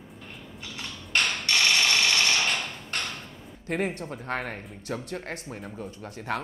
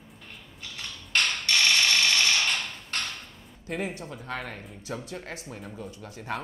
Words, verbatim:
Thế nên trong phần thứ hai này mình chấm chiếc S mười lăm G chúng ta chiến thắng.